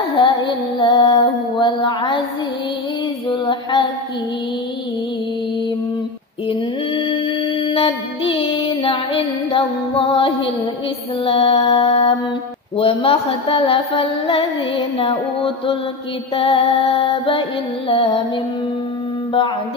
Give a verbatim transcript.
إلا هو العزيز الحكيم إن الدين عند الله الإسلام وما اختلف الذين أوتوا الكتاب إلا من بعد